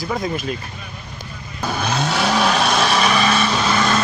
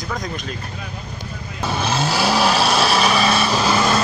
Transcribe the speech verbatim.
Parece un slick.